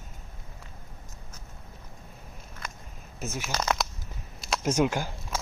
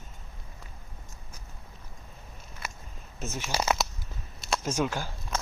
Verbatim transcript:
Bezusia? Bezulka?